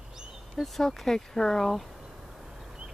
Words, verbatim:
It's okay, girl.